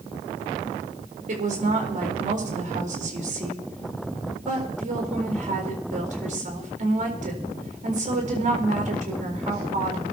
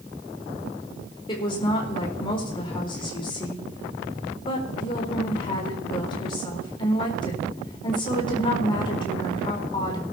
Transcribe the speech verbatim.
It was not like most of the houses you see, but the old woman had it built herself and liked it, and so it did not matter to her how odd it